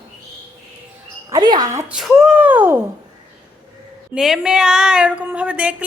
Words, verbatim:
আরে আছো নেমে আয়, এরকমভাবে দেখলে